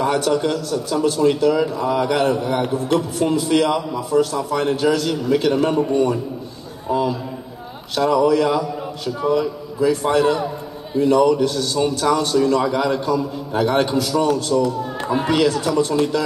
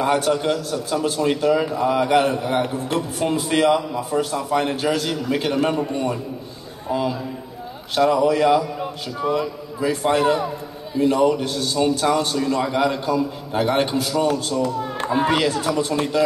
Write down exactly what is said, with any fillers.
Hi Tucker, September twenty-third. Uh, I, got a, I got a good performance for y'all. My first time fighting in Jersey. Make it a memorable one. Um, shout out all y'all. Shakur, great fighter. You know, this is his hometown, so you know I gotta come and I gotta come strong. So I'm gonna be here September twenty-third.